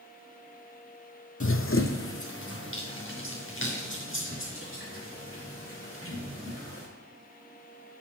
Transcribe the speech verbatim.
(no speech)